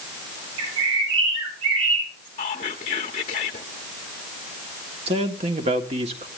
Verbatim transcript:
Sad thing about these